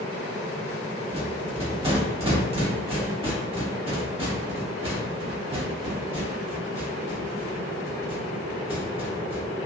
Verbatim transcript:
(no speech)